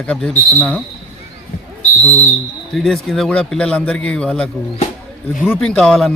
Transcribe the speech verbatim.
Checkup చేపిస్తున్నాను. ఇప్పుడు three days కింద కూడా పిల్లలందరికీ వాళ్ళకు గ్రూపింగ్ కావాలన్న